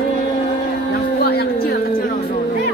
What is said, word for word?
Yang tua, yang kecil, yang kecil.